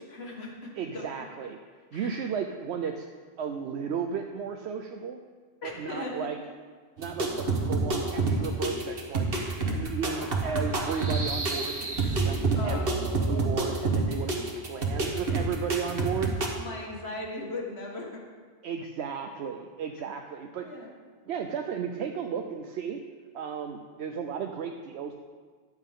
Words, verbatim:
Exactly. You should like one that's a little bit more sociable, but not like not like the full-on extrovert that's like meeting everybody on board, like everyone on board, and then they want to make plans with everybody on board. My anxiety would never. Exactly, exactly. But yeah, exactly. I mean, take a look and see. Um, there's a lot of great deals